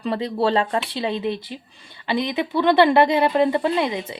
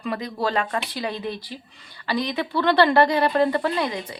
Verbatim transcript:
मध्ये गोलाकार शिलाई द्यायची आणि इथे पूर्ण दंडा घेऱ्यापर्यंत पण नाही द्यायचं.